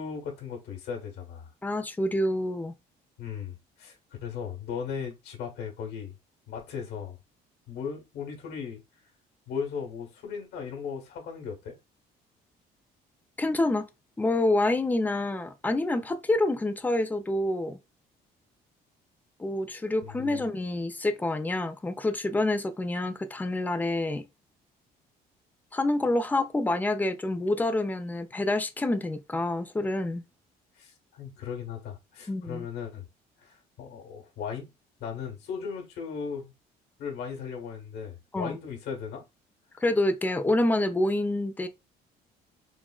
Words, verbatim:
같은 것도 있어야 되잖아. 아, 주류. 음. 그래서 너네 집 앞에 거기 마트에서 뭘 우리 둘이 모여서 뭐 술이나 이런 거 사가는 게 어때? 괜찮아. 뭐, 와인이나, 아니면 파티룸 근처에서도 뭐, 주류 음. 판매점이 있을 거 아니야? 그럼 그 주변에서 그냥 그 당일날에 사는 걸로 하고, 만약에 좀 모자르면은 배달시키면 되니까, 술은. 하긴 그러긴 하다. 음. 그러면은 어, 와인? 나는 소주 맥주를 많이 사려고 했는데 어. 와인도 있어야 되나? 그래도 이렇게 오랜만에 모인데